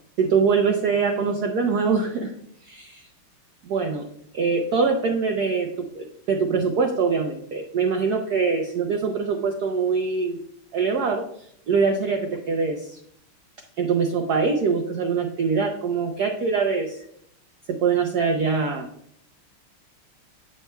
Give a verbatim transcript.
si tú vuelves a conocer de nuevo. Bueno, eh, todo depende de tu, de tu presupuesto, obviamente. Me imagino que si no tienes un presupuesto muy elevado, lo ideal sería que te quedes en tu mismo país y busques alguna actividad. Como, ¿qué actividades se pueden hacer allá